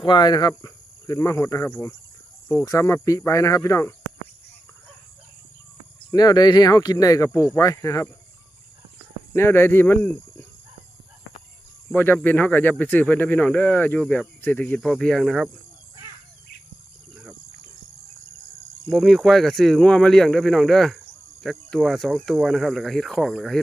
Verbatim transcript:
ควายนะครับขึ้นมาหดนะครับผมปลูกซ้ำมาปีไปนะครับพี่น้องแนวใดที่เขากินได้ก็ปลูกไว้นะครับแนวใดที่มันบ่จำเป็นเขาก็อย่าไปซื้อเพิ่นนะพี่น้องเด้ออยู่แบบเศรษฐกิจพอเพียงนะครับนะครับบ่มีควายก็ซื้องัวมาเลี้ยงเด้อพี่น้องเด้อจักตัวสองตัวนะครับแล้วก็เฮ็ดคอกแล้วก็เฮ็ด